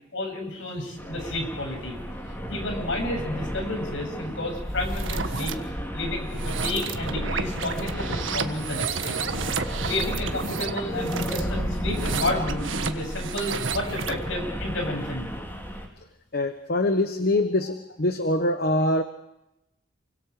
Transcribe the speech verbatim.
all influence the sleep quality. Even minor disturbances can cause fragmented sleep, leading to fatigue and decreased cognitive performance the next day. Creating a comfortable and consistent sleep environment is a simple but effective intervention. Uh, finally, sleep dis- disorder are